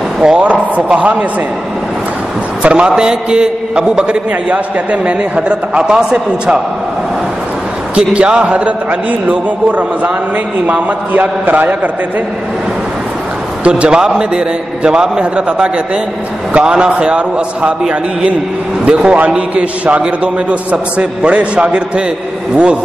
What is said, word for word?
और फुक़हा में से हैं। फरमाते हैं कि अबू बकर इब्न अय्याश कहते हैं मैंने हजरत अता से पूछा कि क्या हजरत अली लोगों को रमजान में इमामत किया कराया करते थे? तो जवाब में दे रहे हैं, जवाब में हजरत अता कहते हैं काना खयारु अस्हाबी अलीयिन, देखो अली के शागिर्दों में जो सबसे बड़े शागिर्द थे वो